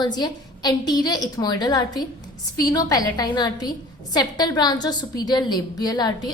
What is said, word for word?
है anterior ethmoidal artery, स्फीनोपैलेटाइन artery, septal branch of superior labial artery